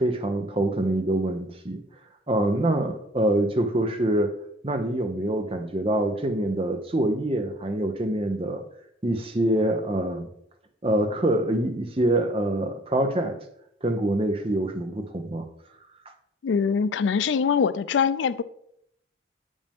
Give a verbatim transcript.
非常头疼的一个问题。呃，那呃，就说是，那你有没有感觉到这面的作业，还有这面的一些呃呃课一一些呃 project 跟国内是有什么不同吗？嗯，可能是因为我的专业不